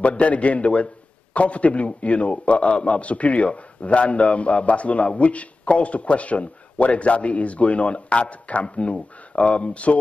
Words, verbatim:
but then again, they were comfortably, you know, uh, uh, superior than um, uh, Barcelona, which calls to question what exactly is going on at Camp Nou. Um, so.